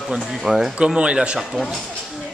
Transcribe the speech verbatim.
point de vue. Ouais. Comment est la charpente?